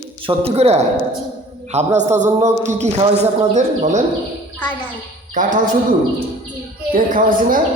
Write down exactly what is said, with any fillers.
সত্যি করে? হাফ নাস্তার জন্য কি কি খাওয়াইছে আপনাদের বলেন? কাঁঠাল। কাঁঠাল শুধু? কেক খাওয়াইছি না?